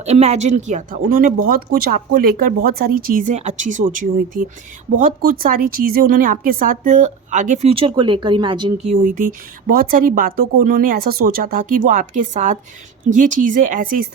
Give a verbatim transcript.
imagine किया था, उन्होंने बहुत कुछ आपको लेकर बहुत सारी चीज़ें अच्छी सोची हुई थी, बहुत कुछ सारी चीज़ें उन्होंने आपके साथ आगे फ्यूचर को लेकर इमेजिन की हुई थी, बहुत सारी बातों को उन्होंने ऐसा सोचा था कि वो आपके साथ ये चीज़ें ऐसे